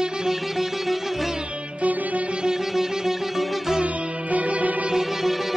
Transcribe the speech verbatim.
(no speech)